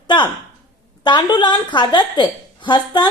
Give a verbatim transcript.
ताम तांडुलान खादत्त हस्तान